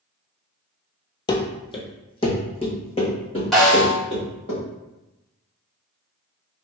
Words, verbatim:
(no speech)